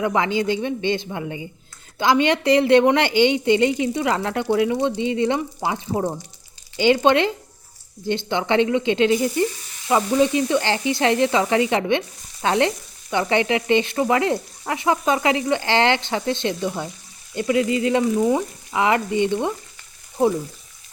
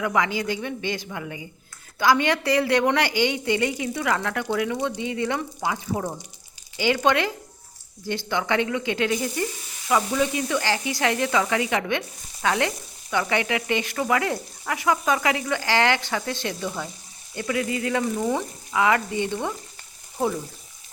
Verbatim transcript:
আপনারা বানিয়ে দেখবেন, বেশ ভালো লাগে। তো আমি আর তেল দেব না, এই তেলেই কিন্তু রান্নাটা করে নেব। দিয়ে দিলাম পাঁচ ফোড়ন। এরপরে যে তরকারিগুলো কেটে রেখেছি সবগুলো কিন্তু একই সাইজে তরকারি কাটবেন, তাহলে তরকারিটার টেস্টও বাড়ে আর সব তরকারিগুলো একসাথে সেদ্ধ হয়। এরপরে দিয়ে দিলাম নুন আর দিয়ে দেবো হলুদ।